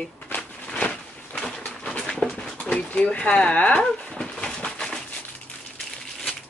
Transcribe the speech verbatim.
we do have